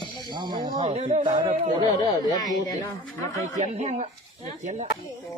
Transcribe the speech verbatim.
เร็วเร็วเร็วเร็วเดี๋ยวเดี๋ยวเดี๋ยวเคยเขียนแห้งละเขียนละ